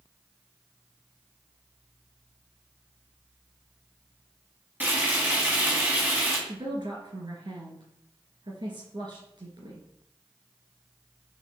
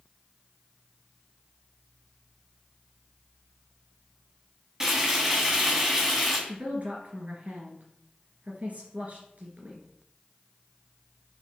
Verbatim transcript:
The bill dropped from her hand. Her face flushed deeply.